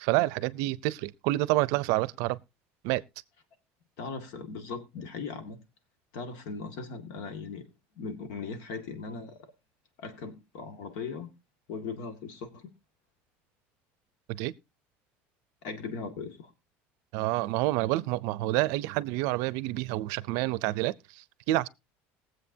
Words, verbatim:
فلأ الحاجات دي تفرق، كل ده طبعًا اتلغى في العربيات الكهربا، مات. تعرف بالضبط، دي حقيقة عامةً. تعرف إنه أساسًا أنا يعني من أمنيات حياتي إن أنا أركب عربية وأجري بيها في السخنة. قُلت إيه؟ أجري بيها عربية سخنة. آه، ما هو ما أنا باقول لك ما ما هو ده أي حد بيجيب عربية بيجري بيها وشكمان وتعديلات أكيد ع